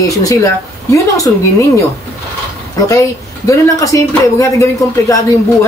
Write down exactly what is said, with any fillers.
sila, yun ang sundin ninyo. Okay? Ganun lang kasimple. Huwag natin gawing komplikado yung buhay.